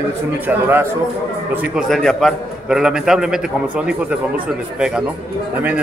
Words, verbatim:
Es un luchadorazo, los hijos de él y aparte, pero lamentablemente como son hijos de famosos les pega, ¿no? También